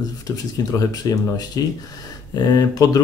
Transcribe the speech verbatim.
w tym wszystkim trochę przyjemności. Po drugie,